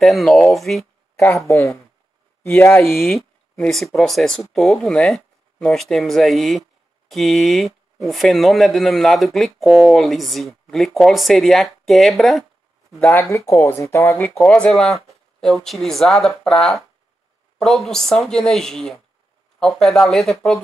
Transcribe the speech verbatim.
T nove carbono. E aí, nesse processo todo, né, nós temos aí que o fenômeno é denominado glicólise. Glicólise seria a quebra da glicose. Então, a glicose ela é utilizada para produção de energia. Ao pé da letra,